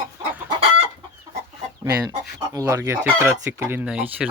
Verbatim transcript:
men ularga tetratsiklini içir